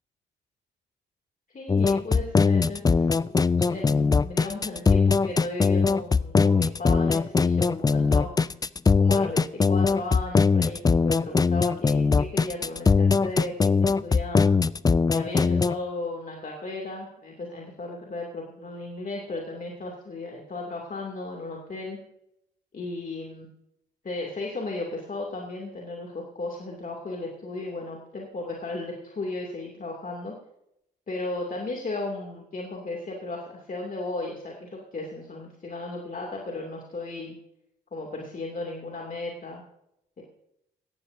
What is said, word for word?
Sí, puede ser. No sé, estamos en el tiempo que lo he vivido con, con mis padres y yo me preguntaba, como a los veinticuatro años, por ahí, me preguntaba qué, qué quería ejercer, qué quería estudiar. Ya había empezado una carrera, he empe- he empezado la carrera de profesor de inglés, pero también estaba estudia- estaba trabajando en un hotel y mm, se, se hizo medio pesado también tener las dos cosas, el trabajo y el estudio, y bueno, opté por dejar el estudio y seguir trabajando, pero también llegaba un tiempo en que decía, pero ¿hacia hacia dónde voy? O sea, ¿qué es lo que estoy haciendo? Solamente estoy ganando plata, pero no estoy como persiguiendo ninguna meta. Eh,